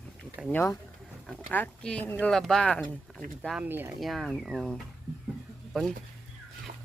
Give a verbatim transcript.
Kita nyo ang aking laban. Ang dami, ayan, oh.